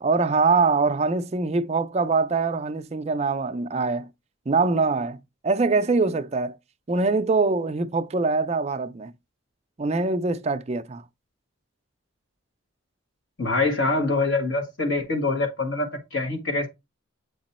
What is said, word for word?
और हाँ, और हनी सिंह हिप हॉप का बात आए और हनी सिंह का नाम आए, नाम ना आए, ऐसे कैसे ही हो सकता है? उन्हें ही तो हिप हॉप को लाया था भारत में, उन्हें ही तो स्टार्ट किया था। भाई साहब दो हज़ार दस से लेकर दो हज़ार पंद्रह तक क्या ही क्रेज